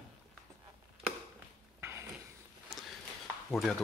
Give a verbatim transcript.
Oraya doğru.